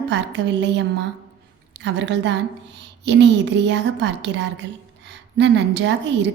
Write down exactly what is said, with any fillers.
பார்க்கவில்லை அம்மா. அவர்கள்தான் என்னை எதிரியாக பார்க்கிறார்கள். நான் நன்றாக இருக்க